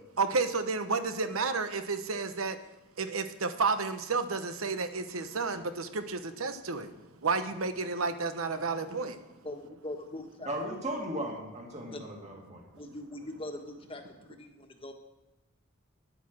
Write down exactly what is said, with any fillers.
Okay, so then what does it matter if it says that, if, if the Father himself doesn't say that it's his son, but the scriptures attest to it? Why are you making it like that's not a valid point? I already told you why I'm telling you it's not a valid point. When you, when you go to Luke chapter three, you want to go